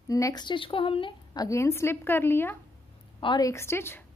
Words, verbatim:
next stitch को हमने again slip कर लिया और एक स्टिच